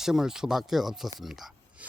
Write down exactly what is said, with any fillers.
심을 수밖에 없었습니다.